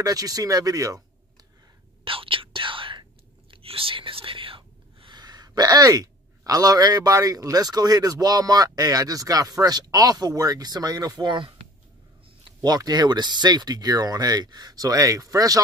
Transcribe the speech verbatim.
that you seen that video. Don't you tell her you seen this video. But hey, I love everybody. Let's go hit this Walmart. Hey, I just got fresh off of work. You see my uniform? Walked in here with a safety gear on. Hey, so hey, fresh off.